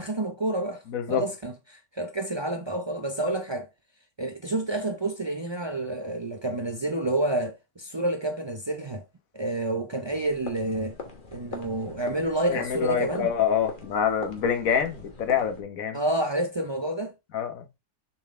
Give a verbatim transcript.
ختم الكوره بقى خلاص، بالظبط. كان خد كاس العالم بقى وخلاص. بس اقول لك حاجه، يعني انت شفت اخر بوست لامين يامال على- اللي كان منزله، اللي هو الصوره اللي كان منزلها، آه وكان قايل آه انه اعملوا لايك على الصوره يعملوا دي لايك، كمان. اه اه مع بلينجهام، بيتريق على بلينجهام. اه عرفت الموضوع ده. اه